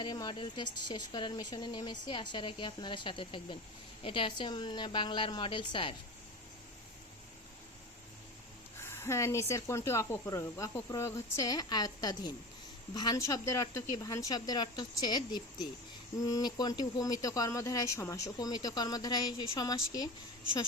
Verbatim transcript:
Model test শেষ করার মিশনে নেমেছি, আশা রাখি আপনারা সাথে থাকবেন। এটা হচ্ছে বাংলার মডেল চার। হ্যাঁ, নিচের কোনটি অপপ্রয়োগ? অপপ্রয়োগ হচ্ছে আয়ত্তাধীন। ভান শব্দের অর্থ কি? ভান শব্দের অর্থ হচ্ছে দীপ্তি। কোনটি উপমিত কর্মধারায় সমাস? উপমিত কর্মধারায় সমাস কি?